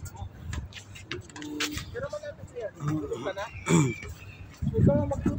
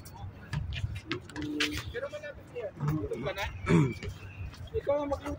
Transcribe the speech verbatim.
Pero malapit yan. Tulog ka na? Ikaw ang magluto.